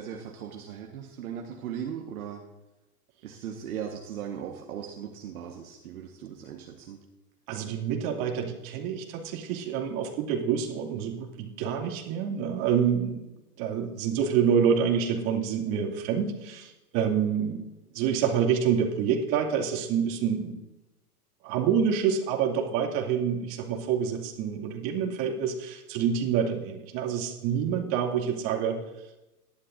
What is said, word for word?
Sehr vertrautes Verhältnis zu deinen ganzen Kollegen oder ist es eher sozusagen auf Aus-Nutzen-Basis? Wie würdest du das einschätzen? Also die Mitarbeiter, die kenne ich tatsächlich ähm, aufgrund der Größenordnung so gut wie gar nicht mehr. Ne? Ähm, da sind so viele neue Leute eingestellt worden, die sind mir fremd. Ähm, so ich sag mal Richtung der Projektleiter ist es ein, ist ein harmonisches, aber doch weiterhin, ich sag mal, vorgesetzten Untergebenen Verhältnis zu den Teamleitern ähnlich. Ne? Also es ist niemand da, wo ich jetzt sage,